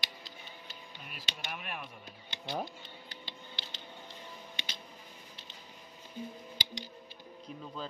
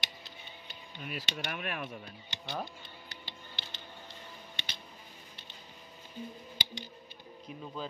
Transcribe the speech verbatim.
अनि यसको त राम्रै आउँछ होला नि ह किन्नु पर्यो